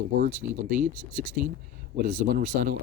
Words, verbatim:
words and evil deeds. sixteen. What is the one recital